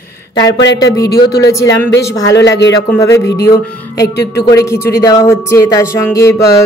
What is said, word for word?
তারপর একটা ভিডিও তুলেছিলাম, বেশ ভালো লাগে এরকম ভাবে ভিডিও একটু একটু করে খিচুড়ি দেওয়া হচ্ছে, তার সঙ্গে